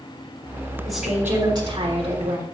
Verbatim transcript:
The stranger looked tired and wet.